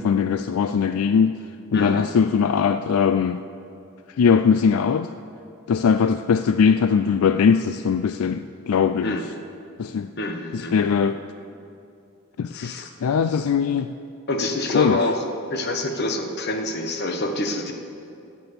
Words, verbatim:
von den Restaurants in der Gegend. Und dann hast du so eine Art ähm, Fear of Missing Out, dass du einfach das Beste wählen kannst und du überdenkst es so ein bisschen, glaube ich. Das, das wäre. Das ist, ja, das ist irgendwie. Und ich, ich glaube auch, ich weiß nicht, ob du das so Trend siehst, aber ich glaube, diese, die